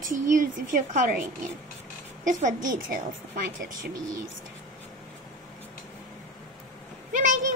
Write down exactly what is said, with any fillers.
to use if you're coloring in. Just for details, the fine tip should be used. If you're making